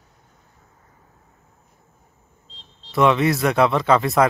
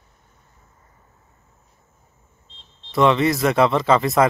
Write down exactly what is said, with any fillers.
तो अभी इस जगह पर काफ़ी सारे